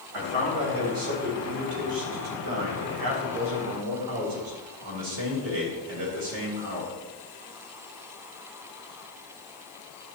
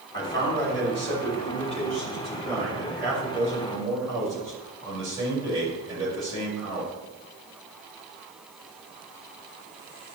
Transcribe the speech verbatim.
I found I had accepted invitations to dine at half a dozen or more houses on the same day and at the same hour.